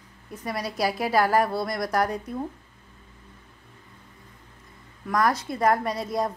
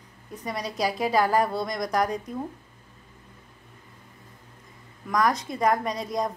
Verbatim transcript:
इसमें मैंने क्या क्या डाला है वो मैं बता देती हूँ। माश की दाल मैंने लिया